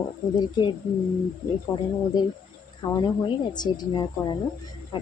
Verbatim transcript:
ওদেরকে করানো, ওদের খাওয়ানো হয়ে গেছে, ডিনার করানো। আর